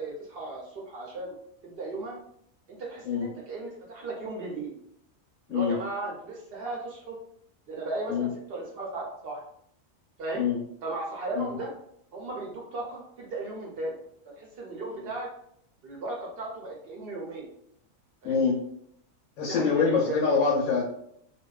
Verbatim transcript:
تصحى الصبح عشان تبدا يومك، انت تحس ان انت كأن اتفتح لك يوم جديد. اللي هو يا جماعه انتوا لسه هتصحوا، ده انا بقالي مثلا ست ولا سبع ساعات صاحي. فاهم؟ فمع صحيانهم ده هم بيدوك طاقه تبدا اليوم من تاني، فتحس ان اليوم بتاعك البركه بتاعته بقت كانه يومين. فاهم؟ تحس ان يومين ماسكين على بعض فعلا.